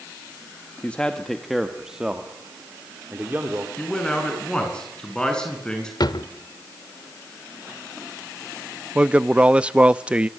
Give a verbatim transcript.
She's had to take care of herself. Like a young girl. She went out at once to buy some things. What good would all this wealth do you?